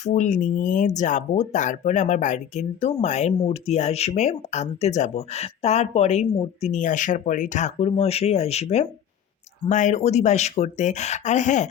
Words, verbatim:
ফুল নিয়ে যাব, তারপরে আমার বাড়ি কিন্তু মায়ের মূর্তি আসবে, আনতে যাব। তারপরেই মূর্তি নিয়ে আসার পরেই ঠাকুরমশাই আসবে মায়ের অধিবাস করতে। আর হ্যাঁ,